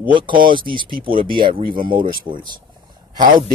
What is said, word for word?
What caused these people to be at Riva Motorsports? How did